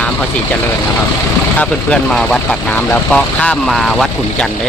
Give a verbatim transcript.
น้ำภาษีเจริญนะครับถ้าเพื่อนๆมาวัดปากน้ำแล้วก็ข้ามมาวัดขุนจันทร์ได้